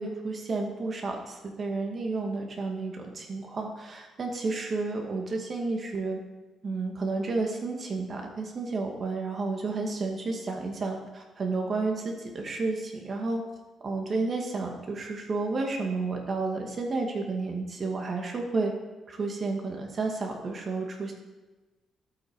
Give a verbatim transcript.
会出现不少次被人利用的这样的一种情况。那其实我最近一直，嗯，可能这个心情吧，跟心情有关，然后我就很喜欢去想一想很多关于自己的事情。然后，嗯，我最近在想，就是说为什么我到了现在这个年纪，我还是会出现可能像小的时候出现。